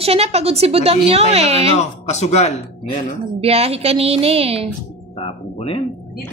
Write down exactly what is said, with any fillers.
Siya na, pagod si Budang nyo eh. Ano, kasugal. Ayan, no? Nagbiyahe kanina eh. Tapong ko na yan.